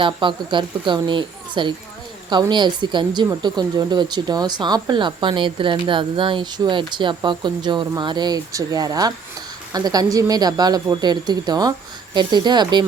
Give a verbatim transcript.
அப்பாவுக்கு கருப்பு கவுனி சரி கவுனி அரிசி கஞ்சி மட்டும் கொஞ்சோண்டு வச்சுட்டோம். சாப்பிட்ல அப்பா நேற்றுலேருந்து, அதுதான் இஷ்யூ ஆகிடுச்சு. அப்பா கொஞ்சம் ஒரு மாதிரி ஆகிடுச்சு கேரா. அந்த கஞ்சியுமே டப்பாவில் போட்டு எடுத்துக்கிட்டோம். எடுத்துக்கிட்டு அப்படியே